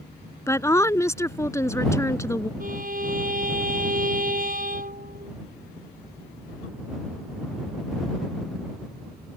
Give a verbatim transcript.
But on Mister Fulton's return to the wall,